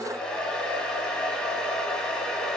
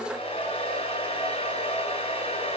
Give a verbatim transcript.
(no speech)